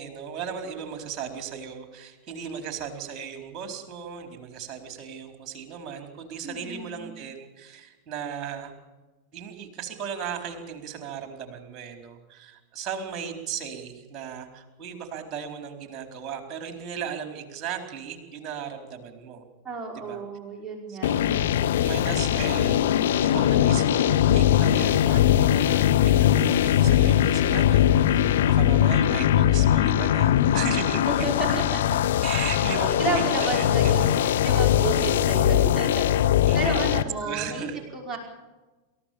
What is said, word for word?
Eh, 'no, wala naman ibang magsasabi sa'yo. Hindi magsasabi sa'yo yung boss mo, hindi magsasabi sa'yo yung kung sino man, kundi sarili mo lang Mm. din na yung i kasi ikaw lang nakakaintindi sa nararamdaman mo, eh, 'no. Some might say na, "Uy, baka ang dami mo ng ginagawa," pero hindi nila alam exactly yung nararamdaman mo, 'di ba? Oo, yun nga. So, you might as well huwag mo nang isipin, take time lang, na tignan mo yung sarili mo kasi mamaya baka mamaya yung eyebags mo iba na, limang limang Grabe guhit na naman yan, 'di sa'yo, ba? limang guhit. Pero alam mo, naisip ko nga